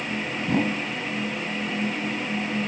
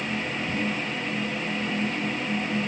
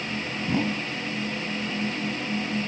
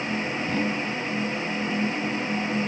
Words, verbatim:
(no speech)